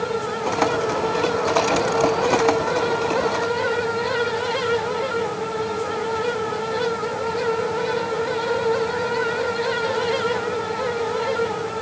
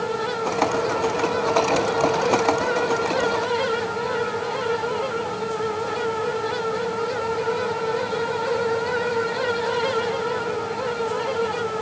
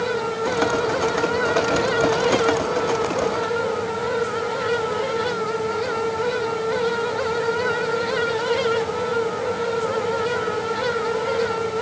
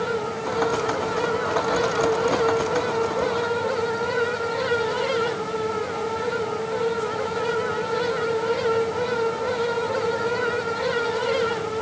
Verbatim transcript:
(no speech)